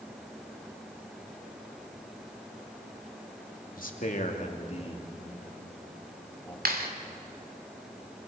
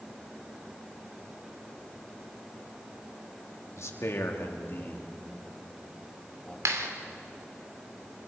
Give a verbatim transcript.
Despair and relief.